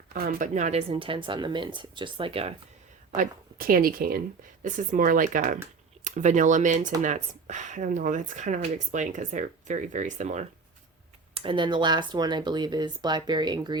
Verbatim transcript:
um, but not as intense on the mint. Just like a, a candy cane. This is more like a vanilla mint, and that's, I don't know, that's kind of hard to explain because they're very, very similar. And then the last one, I believe, is blackberry and green.